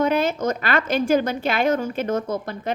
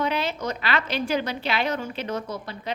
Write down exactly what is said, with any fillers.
हो रहा है और आप एंजल बन के आए और उनके डोर को ओपन कर